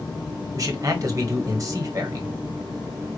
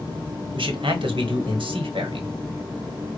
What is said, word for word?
We should act as we do in seafaring.